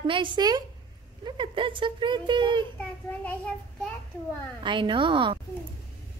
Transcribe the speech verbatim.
May I see? Look at that, so pretty. That one I have that one. I know. Hmm.